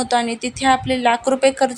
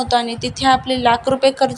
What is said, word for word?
आणि तिथे आपले लाख रुपये खर्च